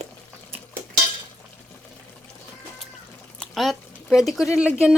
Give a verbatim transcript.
At pwede ko rin lagyan